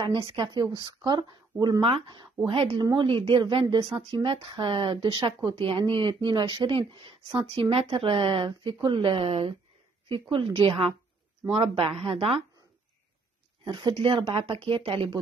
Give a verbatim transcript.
تاع نسكافيه والسكر والماء، وهذا المول يدير اثنين وعشرين سنتيمتر دو شاك كوتي، يعني اثنين وعشرين سنتيمتر في كل في كل جهه مربع. هذا رفد لي ربعه باكيات تاع لي